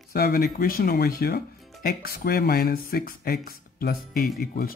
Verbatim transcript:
So I have an equation over here, x square minus six x plus eight equals